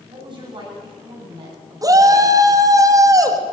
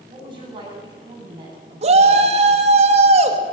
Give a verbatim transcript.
What was your life before you met? Woo!